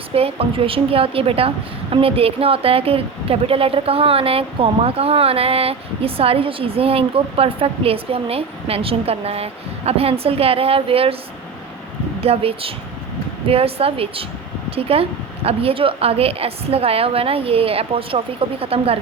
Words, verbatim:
इस पे पंक्चुएशन क्या होती है बेटा, हमने देखना होता है कि कैपिटल लेटर कहाँ आना है, कॉमा कहाँ आना है, ये सारी जो चीज़ें हैं इनको परफेक्ट प्लेस पे हमने मेंशन करना है। अब हैंसल कह रहा है wears the which, wears the which, ठीक है। अब ये जो आगे एस लगाया हुआ है ना, ये एपोस्ट्रॉफी को भी ख़त्म कर